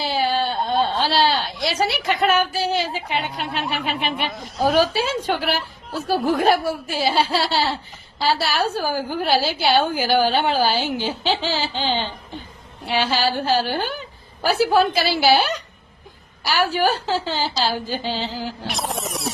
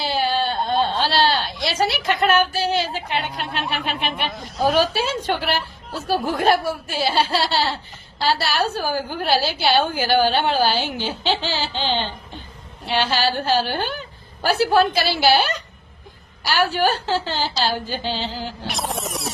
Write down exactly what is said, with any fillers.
ऐसा नहीं खखड़ाते हैं, ऐसे खड़ खन खन खन खन खन खन और रोते हैं छोकरा, उसको घुघरा बोलते हैं। हाँ तो आओ सुबह में घुघरा लेके आओगे, रमड़वाएंगे। हारू हारू वैसे फोन करेंगे, आओ जो आओ जो।